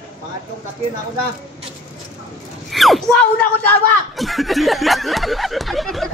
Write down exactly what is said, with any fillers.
Pangatlong kape na ako na. Wow, una ko tama!